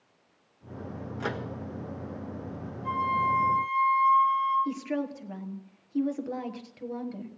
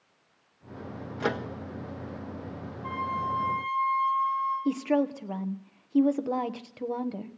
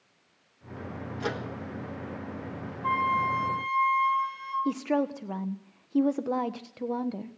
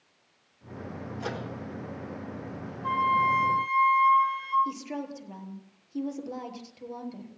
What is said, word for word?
He strove to run. He was obliged to wander.